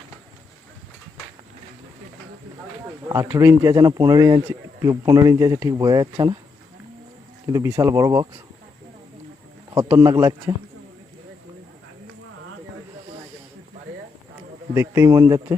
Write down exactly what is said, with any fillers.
আঠেরো ইঞ্চি আছে না পনেরো ইঞ্চি পনেরো ইঞ্চি আছে ঠিক বোঝা যাচ্ছে না, কিন্তু বিশাল বড় বক্স, খতরনাক লাগছে, দেখতেই মন যাচ্ছে।